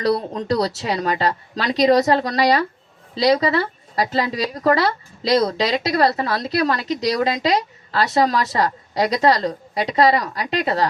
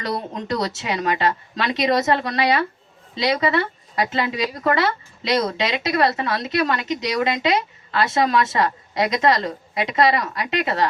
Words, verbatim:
ఉంటూ వచ్చాయన్నమాట. మనకి రోజాలకు ఉన్నాయా? లేవు కదా. అట్లాంటివి ఏవి కూడా లేవు, డైరెక్ట్గా వెళ్తున్నాం. అందుకే మనకి దేవుడు అంటే ఆషామాష, ఎగతాలు, ఎటకారం అంటే కదా.